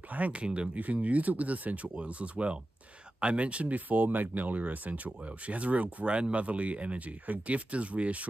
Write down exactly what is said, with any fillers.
plant kingdom, you can use it with essential oils as well. I mentioned before Magnolia essential oil. She has a real grandmotherly energy. Her gift is reassurance.